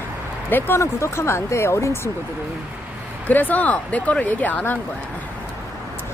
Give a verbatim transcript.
내 거는 구독하면 안 돼, 어린 친구들은. 그래서 내 거를 얘기 안 한 거야.